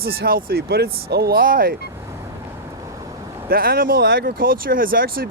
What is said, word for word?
is healthy, but it's a lie. The animal agriculture has actually